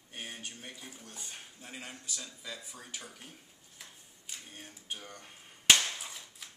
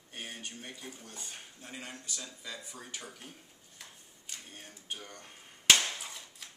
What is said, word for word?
and you make it with ninety-nine percent fat-free turkey. And uh,